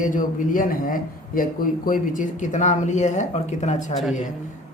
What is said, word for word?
ये जो विलयन है या कोई कोई भी चीज़ कितना अम्लीय है और कितना क्षारीय है।